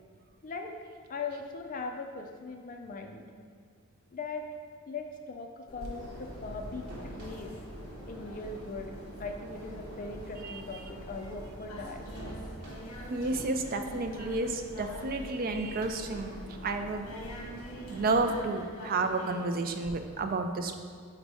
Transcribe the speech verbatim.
Like, I also have a question in my mind that let's talk about the Barbie craze in real world. I think it is a very interesting topic. Are you up for that? Yes, yes, definitely. Yes, definitely interesting. I would love to have a conversation with, about this